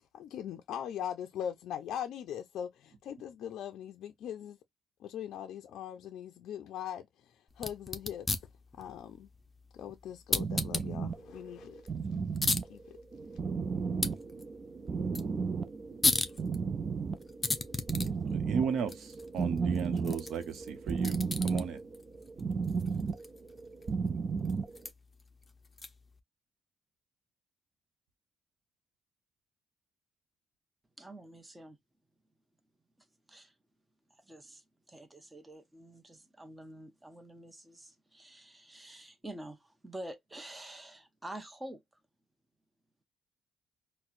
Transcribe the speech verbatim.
I'm getting all y'all this love tonight. Y'all need this. So take this good love and these big kisses between all these arms and these good wide hugs and hips. Um, go with this. Go with that love, y'all. We need it. Keep it. Anyone else on D'Angelo's legacy for you? Come on in. I'm gonna miss him. I just had to say that. And just I'm gonna I'm gonna miss his, you know. But I hope